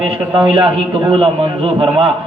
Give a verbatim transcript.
पेश करता हूँ, इलाही कबूल और मंजूर फरमा।